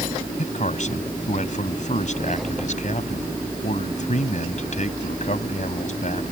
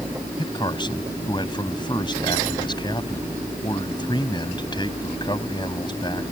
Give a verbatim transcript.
Kit Carson, who had from the first acted as captain, ordered three men to take the recovered animals back